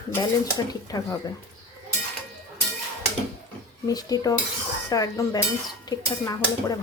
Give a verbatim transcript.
ব্যালেন্সটা ঠিকঠাক হবে। মিষ্টি টকটা একদম ব্যালেন্স ঠিকঠাক না হলে পরে